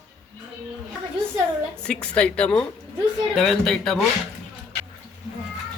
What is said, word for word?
sixth item seventh item